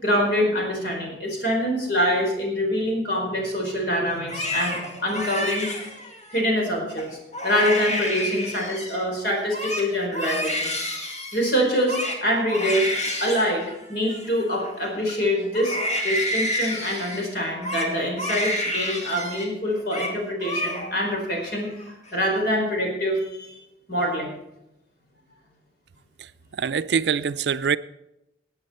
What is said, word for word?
grounded understanding. Its strength lies in revealing complex social dynamics and uncovering hidden assumptions rather than producing statis- uh, statistical generalizations. Researchers and readers alike need to ap- appreciate this distinction and understand that the insights gained are meaningful for interpretation and reflection rather than predictive modeling. And ethical consideration